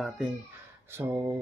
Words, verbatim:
natin. So